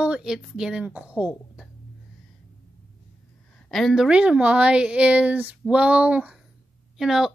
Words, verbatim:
It's getting cold. And the reason why is, well, you know,